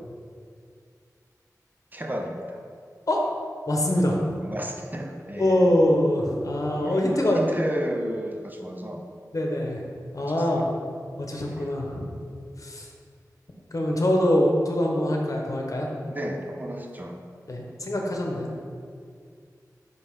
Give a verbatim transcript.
케밥입니다. 어? 맞습니다. 맞습니다. 네. 오, 아, 어, 힌트가. 힌트가 좋아서. 네네. 아, 맞추셨구나. 그러면 저도, 저도 한번 할까요? 더 할까요? 네, 한번 하시죠. 네, 생각하셨나요?